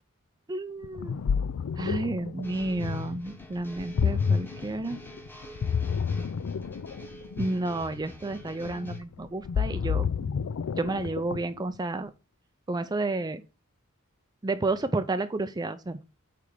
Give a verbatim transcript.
Ay, Dios mío, la mente de cualquiera. No, yo esto de estar llorando a mí no me gusta y yo, yo me la llevo bien con, o sea, con eso de, de puedo soportar la curiosidad, o sea.